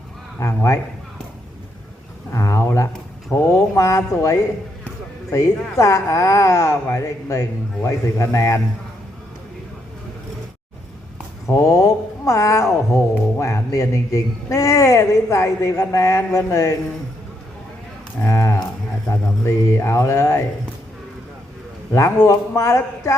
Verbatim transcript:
อ่างไว้เอาละโค้งมาสวยศีรษะอ่าหมายเลขหนึ่งหัวอีกสิบคะแนนโค้งมาโอ้โหแหมเรียนจริงๆนี่ศีรษะอีกสิบคะแนนเบอร์หนึ่งอ่าอาจารย์สำลีเอาเลยหลังบวกมาแล้วจ้า